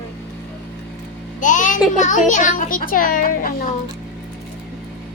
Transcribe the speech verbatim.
Then, mauni ang teacher, ano,